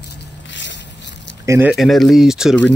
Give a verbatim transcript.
And it, and that leads to the